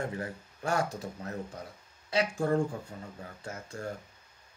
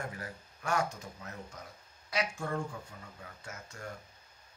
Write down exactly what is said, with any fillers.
elvileg láttatok már jó párat. Ekkora lukak vannak benne, tehát